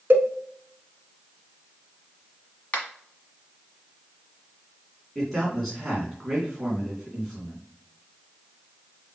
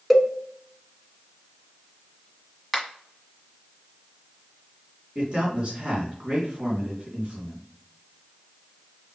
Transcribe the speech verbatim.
It doubtless had great formative influence.